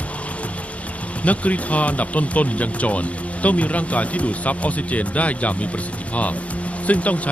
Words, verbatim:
นักกรีฑาอันดับต้นๆอย่างจอห์นต้องมีร่างกายที่ดูดซับออกซิเจนได้อย่างมีประสิทธิภาพซึ่งต้องใช้